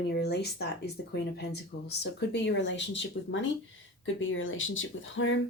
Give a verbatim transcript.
When you release that is the Queen of Pentacles. So it could be your relationship with money, could be your relationship with home,